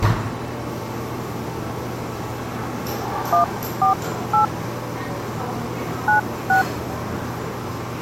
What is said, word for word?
(no speech)